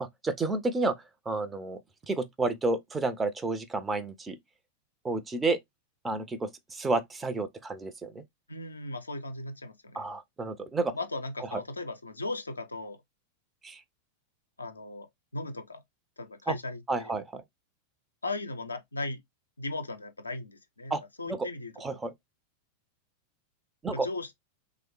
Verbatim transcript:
あ、じゃ、基本的には、あの、結構割と普段から長時間毎日お家で、あの、結構す座って作業って感じですよね？うーん、ま、そういう感じになっちゃいますよね。ああ、なるほど。なんかま、あとはなんかその、はい。例えばその上司とかとあの、飲むとか、例えば会あ、はい社に行ってはいはい。ああいうのもなない、リモートだとやっぱないんですよね。だかあ、らそういっなんかた意味で言うとこうはいはい。なんか上司